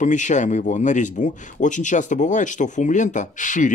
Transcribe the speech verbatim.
помещаем его на резьбу. Очень часто бывает, что фум-лента шире